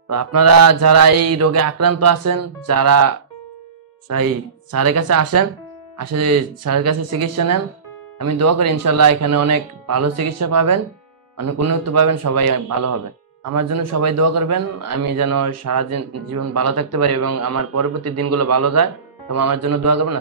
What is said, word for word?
তো আপনারা যারা এই রোগে আক্রান্ত আছেন, যারা এই স্যারের কাছে আসেন, আসে স্যারের কাছে চিকিৎসা নেন। আমি দোয়া করি ইনশাল্লাহ এখানে অনেক ভালো চিকিৎসা পাবেন, অনেক উন্নত পাবেন, সবাই ভালো হবে। আমার জন্য সবাই দোয়া করবেন, আমি যেন সারা জীবন ভালো থাকতে পারি এবং আমার পরবর্তী দিনগুলো ভালো যায়। তো আমার জন্য দোয়া করবেন।